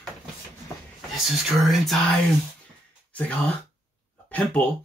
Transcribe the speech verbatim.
This is current time. He's like, huh? A pimple?